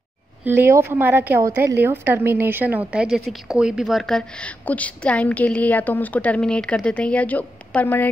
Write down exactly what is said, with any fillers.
Lay off हमारा क्या होता है, ले ऑफ टर्मिनेशन होता है। जैसे कि कोई भी वर्कर कुछ टाइम के लिए या तो हम उसको टर्मिनेट कर देते हैं या जो परमानेंट